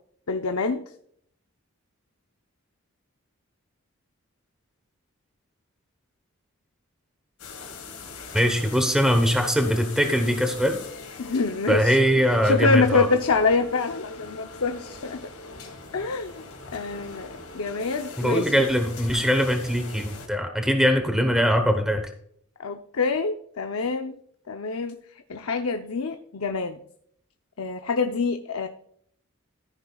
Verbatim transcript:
pergamento, ماشي. بص انا مش هحسب بتتاكل دي كسؤال، ماشي. فهي شكرا انك جماد. اه ردتش عليا فعلا عشان ما اخسرش. آه، جماد بقول ماشي. ريليف- مش ريليفنت ليكي بتاع، اكيد يعني كلنا ليها علاقه بالاكل. اوكي تمام تمام. الحاجة دي جماد. آه، الحاجة دي آه،